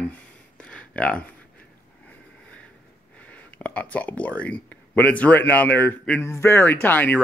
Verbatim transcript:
Yeah. It's all blurry. But it's written on there in very tiny